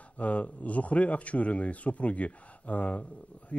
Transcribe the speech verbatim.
Зухры Акчуриной, супруги,